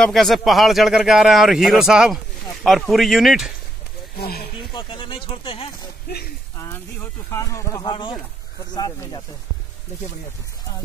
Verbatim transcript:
अब कैसे पहाड़ चढ़ करके आ रहे हैं और हीरो साहब और पूरी यूनिट टीम को अकेले नहीं छोड़ते हैं। आंधी हो, तूफान हो, पहाड़ हो, साथ में जाते हैं। देखिए बढ़िया से